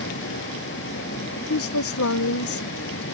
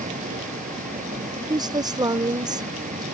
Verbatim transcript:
Useless longings.